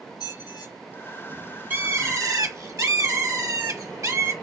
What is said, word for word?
(no speech)